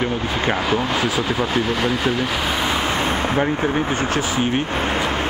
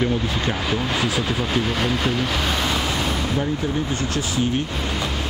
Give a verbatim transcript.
Abbiamo modificato, sono stati fatti vari interventi, vari interventi successivi